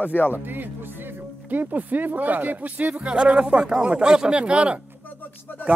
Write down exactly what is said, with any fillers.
favela. Que impossível. Que impossível, cara. Que impossível, cara. Cara, olha só, calma. Olha pra minha cara.